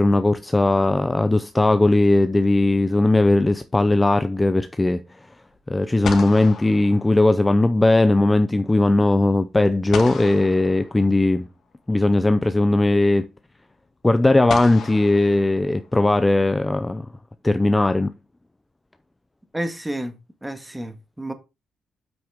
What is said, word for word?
una corsa ad ostacoli e devi, secondo me, avere le spalle larghe perché eh, ci sono momenti in cui le cose vanno bene, momenti in cui vanno peggio e quindi bisogna sempre, secondo me, guardare avanti e, e provare a, a terminare. Eh sì, eh sì. Ma